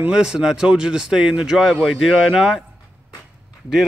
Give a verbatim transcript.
Listen, I told you to stay in the driveway, did I not? Did